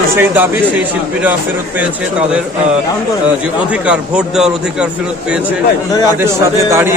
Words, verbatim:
সেই দাবি সেই শিল্পীরা ফেরত পেয়েছে, তাদের যে অধিকার ভোট দেওয়ার অধিকার ফেরত পেয়েছে, তাদের সাথে দাঁড়িয়ে